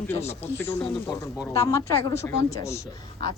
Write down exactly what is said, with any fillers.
দাম মাত্র এগারোশো পঞ্চাশ। আচ্ছা